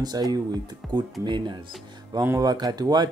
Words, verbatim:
answer you with good manners. Vamwe vakati what